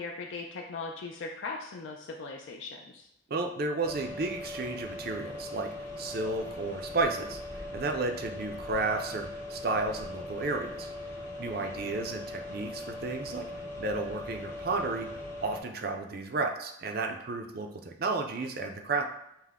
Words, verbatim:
everyday technologies or crafts in those civilizations? Well, there was a big exchange of materials like silk or spices, and that led to new crafts or styles in local areas. New ideas and techniques for things like metalworking or pottery often traveled these routes, and that improved local technologies and the craft.